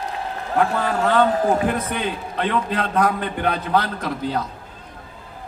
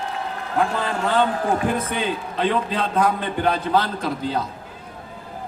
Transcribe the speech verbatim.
भगवान राम को फिर से अयोध्या धाम में विराजमान कर दिया।